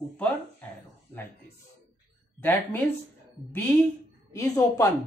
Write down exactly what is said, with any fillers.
upper arrow like this. That means B is open.